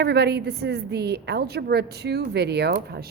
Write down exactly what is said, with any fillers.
Everybody, this is the Algebra two video. Probably